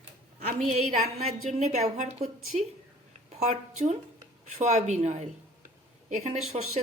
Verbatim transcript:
আমি এই রান্নার জন্য ব্যবহার করছি ফরচুন সয়াবিন অয়েল। এখানে সর্ষে